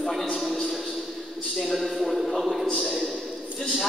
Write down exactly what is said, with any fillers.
finance ministers would stand up before the public and say, this